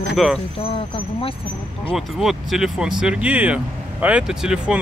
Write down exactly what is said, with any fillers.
работают, да. А как бы мастер вот, вот, вот телефон Сергея, а это телефон